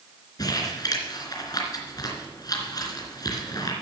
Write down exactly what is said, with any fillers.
(no speech)